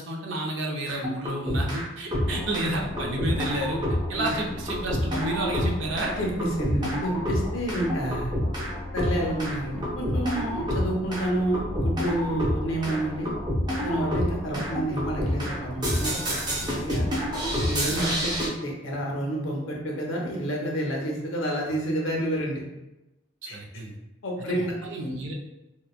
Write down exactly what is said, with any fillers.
అంటే నాన్నగారు వేరే ఊర్లో ఉన్నారు. లేదా పని మీద ఎళ్లారు. ఇలా చెప్పి చెప్పేస్తుంటారు. మీరు అలాగే చెప్పారా? చెప్పేసాను. చెప్పేస్తే ఇంకా సర్లే అనుకున్నాను. కొంచెం చదువుకుంటాను. గుడ్లు నేమోనండి. తర్వాత ఇంకా తర్వాత నేను ఏం అడగలేదు. ఎరా ఆ రోజు పంపు కట్టావు కదా! ఎళ్ళావు కదా! ఇలా చేసావు కదా! అలా చేసావు కదా! అనేవారండి. సరిపోయింది. అప్పుడు అప్పుడింక ఎప్పుడన్నా మీరే